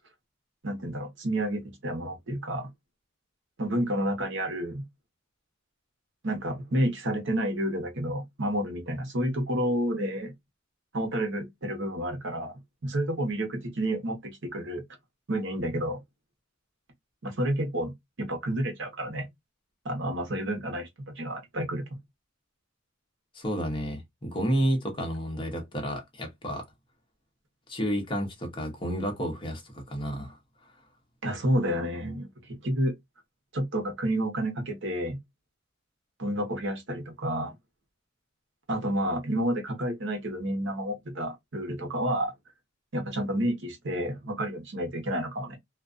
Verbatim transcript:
なんて言うんだろう、積み上げてきたものっていうか、文化の中にある、なんか明記されてないルールだけど、守るみたいな、そういうところで保たれてる部分はあるから、そういうところを魅力的に持ってきてくれる分にはいいんだけど、まあそれ結構やっぱ崩れちゃうからね。あの、あんまそういう文化ない人たちがいっぱい来ると。そうだね。ゴミとかの問題だったら、やっぱ、注意喚起とかゴミ箱を増やすとかかな。いや、そうだよね。やっぱ結局、ちょっとが国がお金かけて、ゴミ箱増やしたりとか、あとまあ、今まで書かれてないけどみんな守ってたルールとかは、やっぱちゃんと明記して分かるようにしないといけないのかもね。